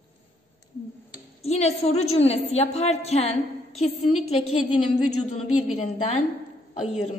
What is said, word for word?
Yine soru cümlesi yaparken kesinlikle kedinin vücudunu birbirinden ayırmayın.